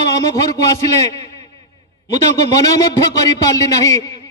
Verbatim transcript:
आम घर को आसिले मु मनामध्य करि पारली नाही।